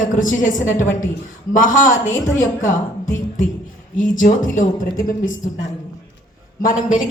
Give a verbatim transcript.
కృషి చేసినటువంటి మహానేత యొక్క దీప్తి ఈ జ్యోతిలో ప్రతిబింబిస్తున్నాయి. మనం వెలిగి